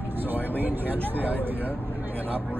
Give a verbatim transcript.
So Eileen hatched the idea and operated